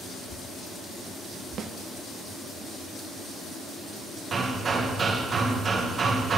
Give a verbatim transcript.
(no speech)